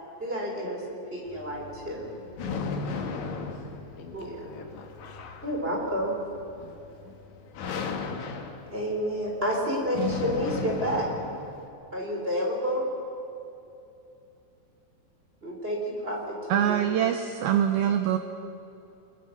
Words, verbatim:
You gotta get us some feet in your life too. Thank you very much. You're welcome. Amen. I see Lady Shanice, you're back. Are you available? And thank you, Prophet. Uh, yes, I'm available.